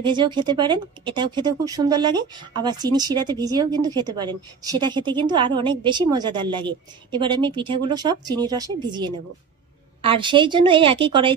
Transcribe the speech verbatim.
ভেজেও খেতে পারেন, এটাও খেতে খুব সুন্দর লাগে। আবার চিনি শিরাতে ভিজিয়েও কিন্তু খেতে পারেন, সেটা খেতে কিন্তু আরো অনেক বেশি মজাদার লাগে। এবার আমি পিঠাগুলো সব চিনির রসে ভিজিয়ে নেব। আর সেই জন্য এই একই কড়াই